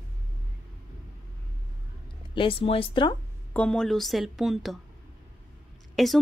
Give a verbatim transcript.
Les muestro cómo luce el punto. Es un